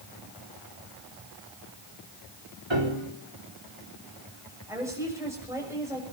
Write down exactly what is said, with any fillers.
I received her as politely as I could.